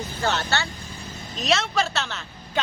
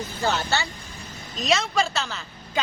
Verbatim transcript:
Selatan. Yang pertama,